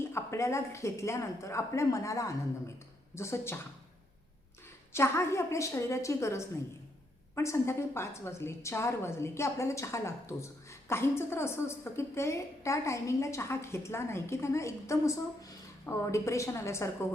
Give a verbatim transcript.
आपल्याला घेतल्यानंतर आपल्या मनाला आनंद मिळतो. जसं चहा. चहा ही आपल्या शरीराची गरज नाही आहे, पण संध्याकाळी पाच वाजले चार वाजले की आपल्याला चहा लागतोच. काहींचं तर असं असतं की ते त्या टायमिंगला चहा घेतला नाही की त्यांना एकदम असं डिप्रेशन आल्यासारखं होतं.